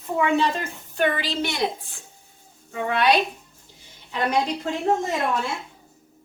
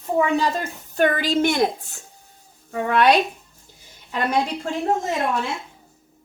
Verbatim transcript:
for another thirty minutes. All right? And I'm going to be putting the lid on it.